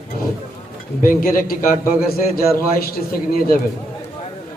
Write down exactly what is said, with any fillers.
ব্যাংকের একটি কার্ড পাওয়া গেছে, যার হোয়াইট স্টেজ থেকে নিয়ে যাবেন।